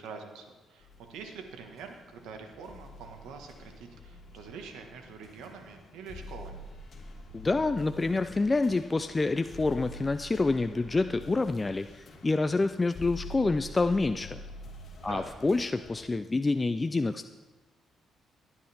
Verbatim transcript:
разницу. Вот есть ли пример, когда реформа помогла сократить различия между регионами или школами? Да, например, в Финляндии после реформы финансирования бюджеты уравняли, и разрыв между школами стал меньше. А в Польше после введения единых